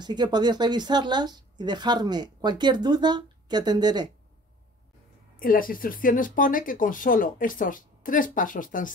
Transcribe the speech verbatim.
Así que podéis revisarlas y dejarme cualquier duda que atenderé. En las instrucciones pone que con solo estos tres pasos tan